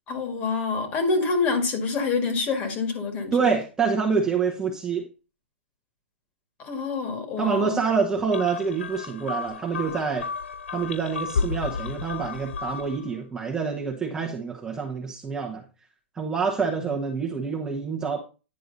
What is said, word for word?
哦，哇哦，哎，那他们俩岂不是还有点血海深仇的感觉？对，但是他们又结为夫妻。哦，他把他们杀哇哦，了之后呢，这个女主醒过来了，他们就在他们就在那个寺庙前，因为他们把那个达摩遗体埋在了那个最开始那个和尚的那个寺庙那儿。他们挖出来的时候呢，女主就用了阴招，